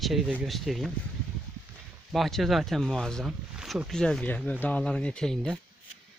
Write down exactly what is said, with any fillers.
İçeriği de göstereyim. Bahçe zaten muazzam. Çok güzel bir yer. Böyle dağların eteğinde.